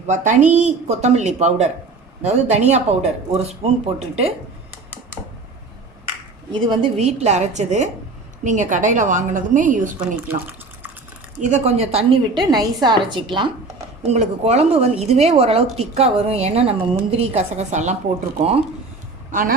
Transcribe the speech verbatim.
தனி கொத்தமல்லி பவுடர், அதாவது தனியா பவுடர் ஒரு ஸ்பூன் போட்டுட்டு, இது வந்து வீட்டில் அரைச்சது, நீங்கள் கடையில் வாங்கினதுமே யூஸ் பண்ணிக்கலாம். இதை கொஞ்சம் தண்ணி விட்டு நைஸாக அரைச்சிக்கலாம். உங்களுக்கு குழம்பு வந்து இதுவே ஓரளவுக்கு திக்காக வரும், ஏன்னா நம்ம முந்திரி கசகசாலாம் போட்டிருக்கோம். ஆனால்